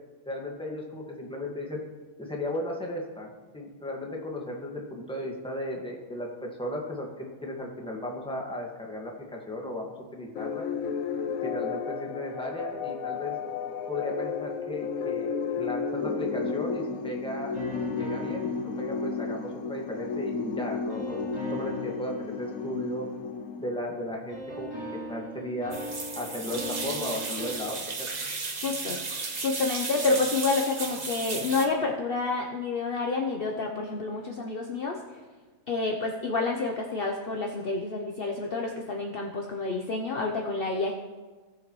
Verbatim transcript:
Realmente ellos como que simplemente dicen, sería bueno hacer esta, sin realmente conocer desde el punto de vista de, de, de las personas que son que- quienes al final vamos a, a descargar la aplicación o vamos a utilizarla, si realmente es necesaria y tal vez podría pensar que, que lanzas la aplicación y si pega, si pega bien, si no pega pues hagamos otra diferente y ya, no, no tomen el tiempo de hacer ese estudio de la, de la gente como que qué tal sería hacerlo de esta forma o hacerlo de la otra. Justo, justamente, pero pues igual, o sea, como que no hay apertura ni de un área ni de otra. Por ejemplo, muchos amigos míos, eh, pues igual han sido castigados por las inteligencias artificiales, sobre todo los que están en campos como de diseño, ahorita con la I A.